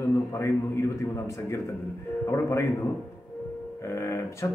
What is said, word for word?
എന്ന് പറയുന്നു ഇരുപത്തിമൂന്നാം സങ്കീർത്തനത്തിൽ. അവിടെ പറയുന്നു,